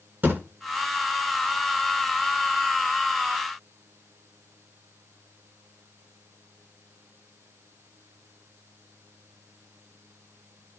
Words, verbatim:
(no speech)